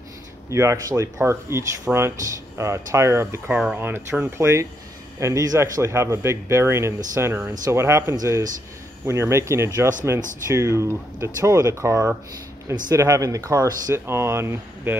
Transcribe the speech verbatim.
You actually park each front uh, tire of the car on a turn plate, and these actually have a big bearing in the center. And so what happens is when you're making adjustments to the toe of the car, instead of having the car sit on the